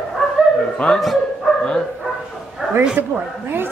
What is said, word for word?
Fine? Huh? Where's the boy? Where's